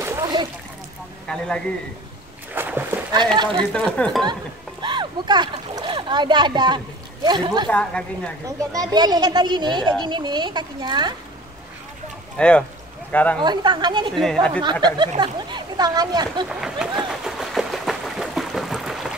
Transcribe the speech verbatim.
Sekali lagi. Eh, kalau gitu. Buka. Ada, ada. Dibuka kakinya gitu. Kayak tadi, kayak tadi gini, kayak gini nih kakinya. Ayo, sekarang. Oh, ini tangannya nih. Sini, Adit agak di sini. Ini tangannya.